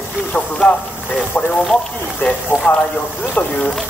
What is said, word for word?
住職がこれを用いてお祓いをするという